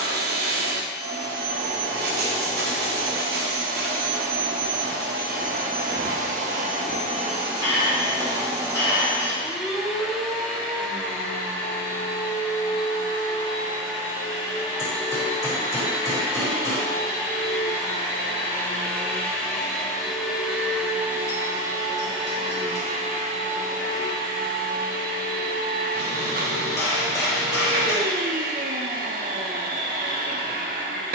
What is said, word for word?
(no speech)